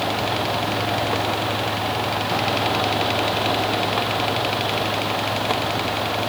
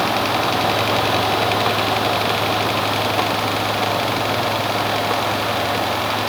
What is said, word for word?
(no speech)